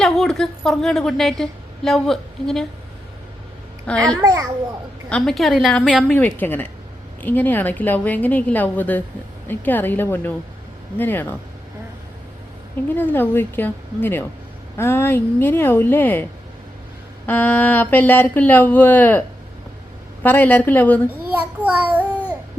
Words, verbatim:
Love കൊടുക്ക്, ഉറങ്ങാണ്. Good night. Love എങ്ങനെയാ? അമ്മയ്ക്കറിയില്ല. അമ്മ അമ്മയ്ക്ക് വെക്ക അങ്ങനെ. ഇങ്ങനെയാണോ ലവ്? എങ്ങനെയൊക്കെ ലവ് ഇത്? എനിക്കറിയില്ല പൊന്നു. ഇങ്ങനെയാണോ? എങ്ങനെയാ ലവ് വെക്കുക? ഇങ്ങനെയോ? ആ ഇങ്ങനെയാവൂല്ലേ? ആ അപ്പൊ എല്ലാവർക്കും ലവ് പറ. എല്ലാവർക്കും ലവ്.